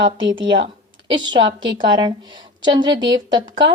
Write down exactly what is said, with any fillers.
श्राप दे दिया। इस श्राप के कारण चंद्रदेव तत्काल